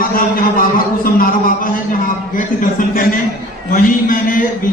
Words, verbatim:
जहाँ बाबा को समनारा बाबा है, जहाँ आप गए थे दर्शन करने, वहीं मैंने